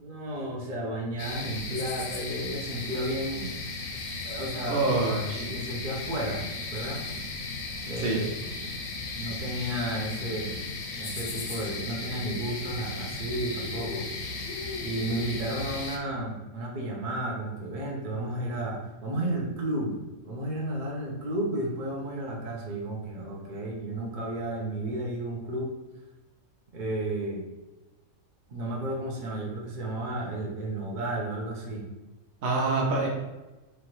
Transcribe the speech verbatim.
No, o sea, bañada en plata, y me sentía bien, o sea, oh. me sentía afuera, ¿verdad? Eh, sí. No tenía ese, ese tipo de, no tenía ni gustos así tampoco. Y me invitaron a una, una pijamada, como que vente, vamos a ir a, vamos a ir al club, vamos a ir a nadar en el club y después vamos a ir a la casa. Y yo como que, ok, yo nunca había en mi vida ido a un club. Eh, No me acuerdo cómo se llama, yo creo que se llamaba El, el Nogal o algo así. Ah, para,